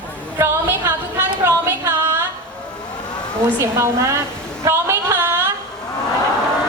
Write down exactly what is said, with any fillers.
พร้อมไหมคะทุกท่านพร้อมไหมคะโอ้เสียงเบามากพร้อมไหมคะ